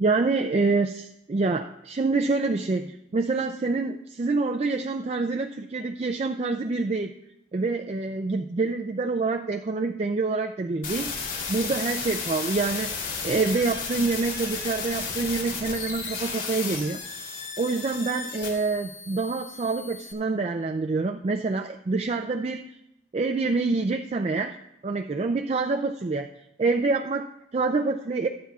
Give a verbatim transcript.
Yani, eee, s ya, şimdi şöyle bir şey, mesela senin sizin orada yaşam tarzıyla Türkiye'deki yaşam tarzı bir değil ve, eee, gid gelir gider olarak da ekonomik denge olarak da bir değil. Burada her şey pahalı. Yani, evde yaptığın yemekle dışarıda yaptığın yemek hemen hemen kafa kafaya geliyor. O yüzden ben, eee, daha sağlık açısından değerlendiriyorum. Mesela dışarıda bir ev yemeği yiyeceksem eğer, örnek veriyorum, bir taze fasulye. Evde yapmak taze fasulyeyi